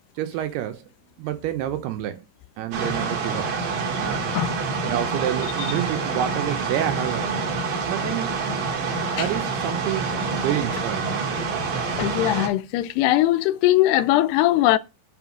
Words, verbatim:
just like us, but they never complain and they never give up. And also they will live with whatever they have. I think that is something very inspiring. Yeah, exactly. I also think about how uh,